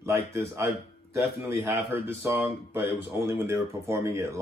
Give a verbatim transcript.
like this. I definitely have heard this song, but it was only when they were performing it live.